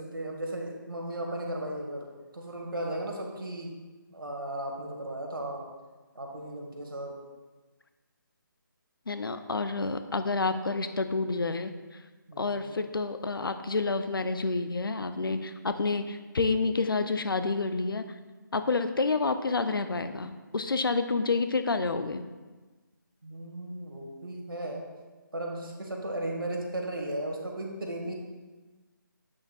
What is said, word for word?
अब जैसे mummy papa ने करवाई अगर तो फिर उन पे आ जाएगा ना सबकी, यार आपने तो करवाया था, आपकी गलती है सर। है ना। और अगर आपका रिश्ता टूट जाए और फिर तो अ, आपकी जो लव मैरिज हुई है, आपने अपने प्रेमी के साथ जो शादी कर ली है, आपको लगता है कि वो आपके साथ रह पाएगा? उससे शादी टूट जाएगी फिर कहाँ जाओगे? हम्म, वो भी है, पर अब जिसके साथ तो अरेंज मैरिज कर रही है उसका कोई प्रेमी